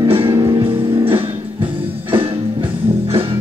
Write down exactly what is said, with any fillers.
(no speech)